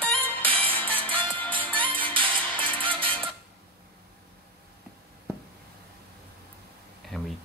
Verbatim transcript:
And we